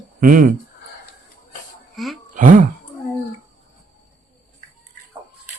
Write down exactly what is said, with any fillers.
हम्म हाँ